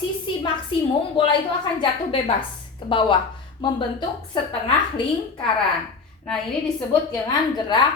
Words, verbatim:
sisi maksimum bola itu akan jatuh bebas ke bawah, membentuk setengah lingkaran. Nah, ini disebut dengan gerak